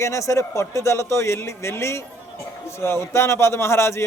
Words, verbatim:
అయినా సరే పట్టుదలతో వెళ్ళి వెళ్ళి ఉత్తానపాద మహారాజు